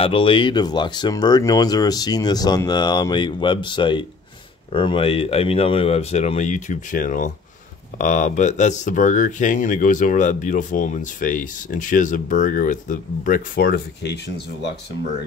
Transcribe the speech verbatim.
Adelaide of Luxembourg. No one's ever seen this on the on my website, or my, I mean not my website, on my YouTube channel. Uh, but that's the Burger King, and it goes over that beautiful woman's face. And she has a burger with the brick fortifications of Luxembourg.